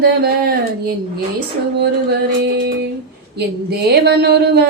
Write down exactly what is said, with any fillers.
என் இயேசு ஒருவரே, என் தேவன் ஒருவர்.